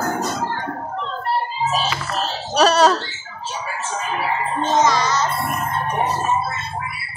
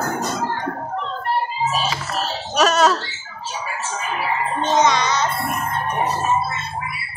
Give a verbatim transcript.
Oo. Milas.